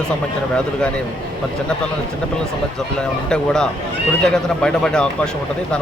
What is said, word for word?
సంబంధించిన వ్యాధులు కానీ మరి చిన్నపిల్లలు చిన్నపిల్లలకు సంబంధించిన జబ్బులు ఉంటే కూడా త్వరితగతిన బయటపడే అవకాశం ఉంటుంది.